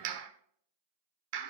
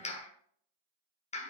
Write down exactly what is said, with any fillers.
(no speech)